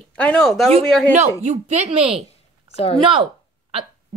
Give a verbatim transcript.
I know, that would be our handshake. No, you bit me. Sorry. No.